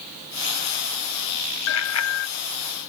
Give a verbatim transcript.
(no speech)